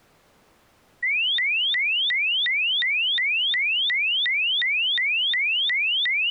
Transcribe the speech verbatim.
(no speech)